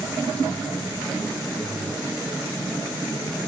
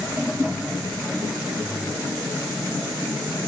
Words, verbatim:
(no speech)